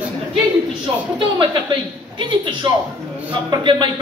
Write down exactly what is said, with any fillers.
Quem te chove? Portão uma cataí. Quem te chove? Porque